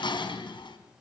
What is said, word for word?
(no speech)